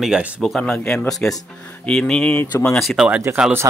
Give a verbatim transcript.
Nih guys, bukan lagi endorse guys. Ini cuma ngasih tahu aja kalau